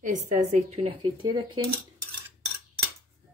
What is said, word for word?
ئێستا زەیتونەکەی تێدەکەین